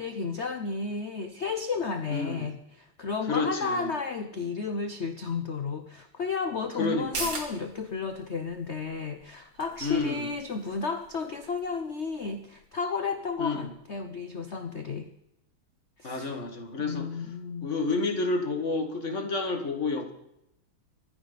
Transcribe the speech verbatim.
굉장히 세심하네. 음, 그런 거 그렇지. 하나하나에 이렇게 이름을 질 정도로 그냥 뭐 동문, 그러니까. 서문 이렇게 불러도 되는데 음, 확실히 좀 문학적인 성향이 탁월했던 것 음, 같아, 우리 조상들이. 맞아, 맞아. 그래서 음. 그 의미들을 보고, 그 현장을 보고